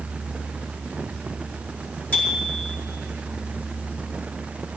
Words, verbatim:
(no speech)